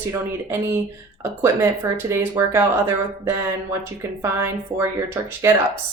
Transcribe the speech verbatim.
You don't need any equipment for today's workout other than what you can find for your Turkish get-ups.